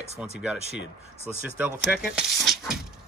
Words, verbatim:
once you've got it sheeted. So let's just double check it.